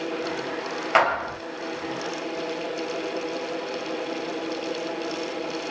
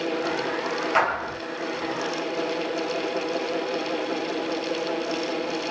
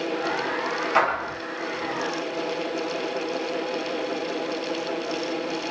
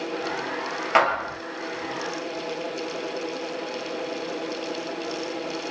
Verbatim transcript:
(no speech)